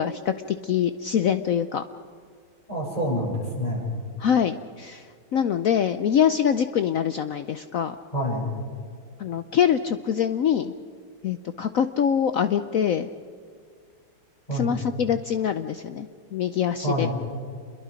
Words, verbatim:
比較的自然というか。あ、そうなんですね。はい。なので、右足が軸になるじゃないですか。はあの、蹴る直前に、えっと、かかとを上げて、い。つまはい。先立ちになるんですよね。右足で。は